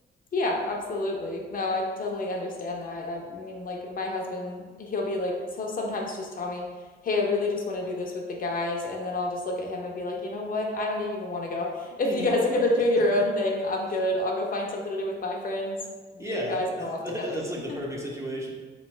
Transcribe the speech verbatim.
Yeah, absolutely. No, I totally understand that. I mean, like, my husband, he'll be like he'll sometimes just tell me, "Hey, I really just wanna do this with the guys," and then I'll just look at him and be like, "You know what? I don't even wanna go. If you guys are gonna do your own thing, I'm good. I'll go find something to do with my friends. You Yeah, guys go off that's together." like the perfect situation.